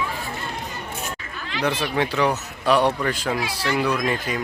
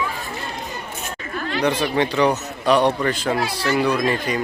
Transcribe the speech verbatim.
દર્શક મિત્રો, આ ઓપરેશન સિંદૂરની થીમ